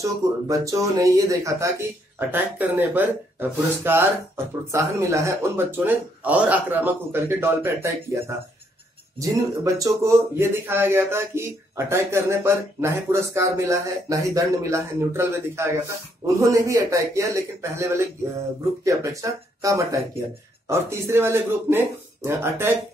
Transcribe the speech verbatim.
बच्चों को बच्चों ने ये देखा था कि अटैक करने पर पुरस्कार और प्रोत्साहन मिला है, उन बच्चों ने और आक्रामक होकर के डॉल पे अटैक किया था। जिन बच्चों को ये दिखाया गया था कि अटैक करने पर ना ही पुरस्कार मिला है ना ही दंड मिला है, न्यूट्रल में दिखाया गया था, उन्होंने भी अटैक किया, लेकिन पहले वाले ग्रुप की अपेक्षा कम अटैक किया। और तीसरे वाले ग्रुप ने अटैक